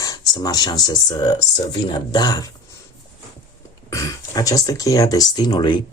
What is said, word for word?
să mari șanse să, să vină, dar această cheie a destinului